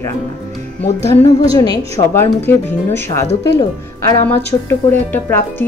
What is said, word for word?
রান্না। মধ্যাহ্ন ভোজনে সবার মুখে ভিন্ন স্বাদও পেল, আর আমার ছোট্ট করে একটা প্রাপ্তি